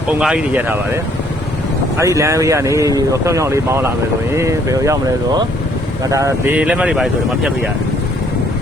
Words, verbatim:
ပုံကားကြီးတွေရက်ထားပါတယ်အဲ့ဒီလမ်းလေးကနေပြီးတော့ဖြောင်းဖြောင်းလေးမောင်းလာမယ်ဆိုရင်ဘယ်လိုရောက်မလဲဆိုတော့ဒါလေလက်မှတ်တွေပါဆိုတော့မဖြတ်ပြရတယ်